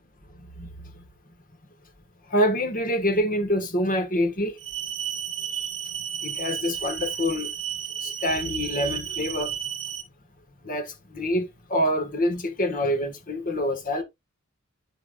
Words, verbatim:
I've been really getting into sumac lately. It has this wonderful tangy lemon flavor that's great or grilled chicken or even sprinkled over salad.